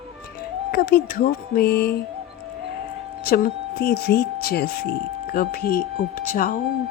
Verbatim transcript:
कभी धूप में चमकती रेत जैसी, कभी उपजाऊ